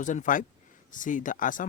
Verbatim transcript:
two thousand five. See, the Assam